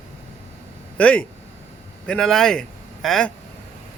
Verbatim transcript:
เฮ้ยเป็นอะไรฮะ